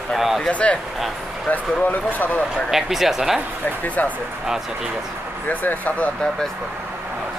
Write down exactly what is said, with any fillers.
ঠিক আছে হ্যাঁ প্রাইস করবো হলো সাত হাজার টাকা। এক পিসে আছে না? এক পিসে আছে। আচ্ছা ঠিক আছে ঠিক আছে সাত হাজার টাকা প্রাইস করবো।